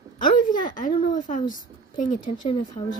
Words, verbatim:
I don't know if you got, I don't know if I was paying attention, if I was